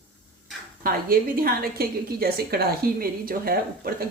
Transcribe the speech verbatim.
हाँ, ये भी ध्यान रखें क्योंकि जैसे कढ़ाई मेरी जो है ऊपर तक